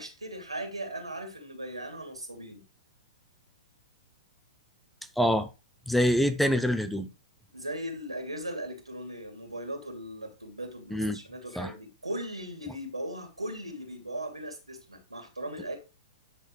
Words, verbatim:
اشتري حاجه انا عارف ان بياعينها نصابين. اه زي ايه تاني غير الهدوم؟ زي الاجهزه الالكترونيه، الموبايلات واللابتوبات والبلاي امم ستيشنات والحاجات صح. دي، كل اللي بيبيعوها كل اللي بيبيعوها بلا استثناء، مع احترامي لاي